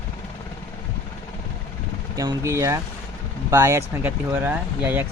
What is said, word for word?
क्योंकि यह bye x में गति हो रहा है या एक्स